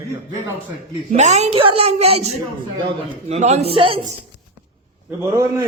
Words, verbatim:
Wait outside, please. Mind your language. Nonsense. बरोबर नाही.